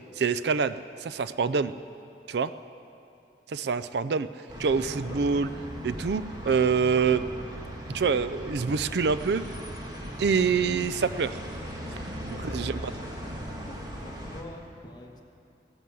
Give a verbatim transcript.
C'est l'escalade. Ça, c'est un sport d'homme. Tu vois? Ça, c'est un sport d'homme. Tu vois, au football et tout, euh, tu vois, ils se bousculent un peu et ça pleure. J'aime pas.